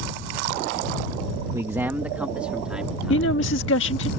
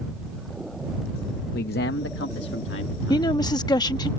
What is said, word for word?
We examine the compass from time to time. You know, Missus Gushington,